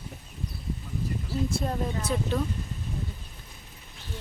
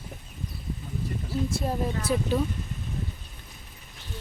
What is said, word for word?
మంచిగా వేప చెట్టు